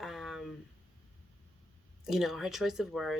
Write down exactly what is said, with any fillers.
um, you know, her choice of words